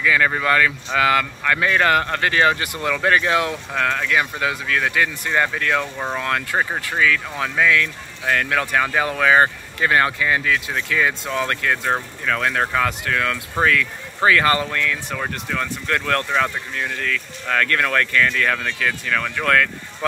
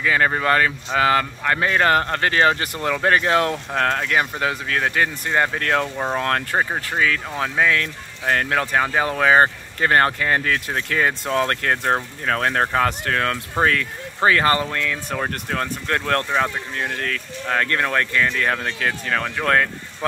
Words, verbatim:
Again, everybody, um, I made a, a video just a little bit ago. Uh, again, for those of you that didn't see that video, we're on Trick or Treat on Main in Middletown, Delaware, giving out candy to the kids. So all the kids are, you know, in their costumes pre pre Halloween. So we're just doing some goodwill throughout the community, uh, giving away candy, having the kids, you know, enjoy it. But